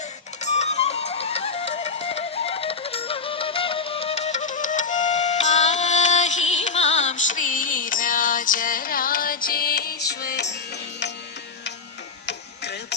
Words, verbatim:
श्रीराजराजेश्वरी।